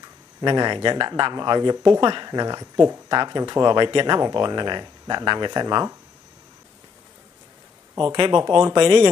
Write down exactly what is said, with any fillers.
năng ngày giờ đã đâm ở việc pú á năng ngày pú ta nhầm thua vậy tiện á bông bồn năng ngày đã đâm về sen máu ok bông bồnไปนี้